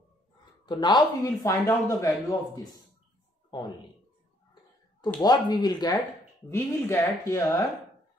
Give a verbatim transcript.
So now we will find out the value of this only. So what we will get? We will get here